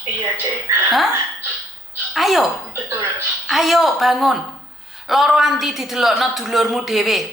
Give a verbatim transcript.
Iya, Cek. Hah? Ayo. Betul. Ayo bangun. Loro anti didelokno dulurmu dhewe.